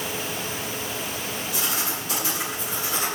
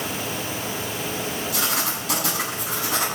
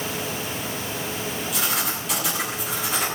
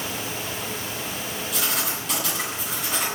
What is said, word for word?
(no speech)